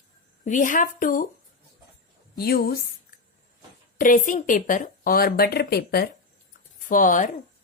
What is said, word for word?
we have to use tracing paper or butter paper for